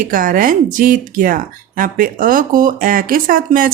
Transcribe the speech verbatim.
कारण जीत गया। यहाँ पे अ को ए के साथ मैच